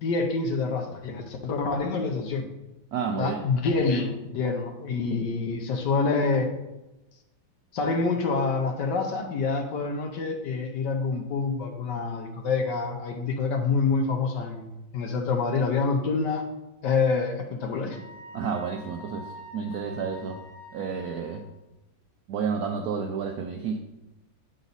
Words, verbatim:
día quince de raza, ya que está programado en la sesión. Ah, bien, lleno. Y se suele salir mucho a las terrazas y ya después de noche eh, ir a algún pub, a alguna discoteca. Hay discotecas muy, muy famosas en, en el centro de Madrid. La vida nocturna es eh, espectacular. Ajá, buenísimo. Entonces me interesa eso. Eh, voy anotando todos los lugares que me dijiste.